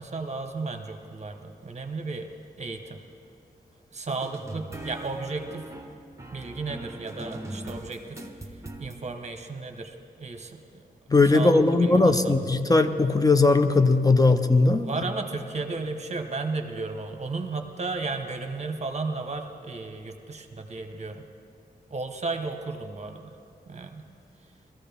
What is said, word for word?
lazım bence okullarda. Önemli bir eğitim. Sağlıklı, ya yani objektif bilgi nedir ya da işte objektif information nedir? Böyle bir alan var aslında, dijital okuryazarlık adı, adı altında. Var ama Türkiye'de öyle bir şey yok. Ben de biliyorum onu. Onun hatta yani bölümleri falan da var e, yurt dışında diye biliyorum. Olsaydı okurdum bu arada. Yani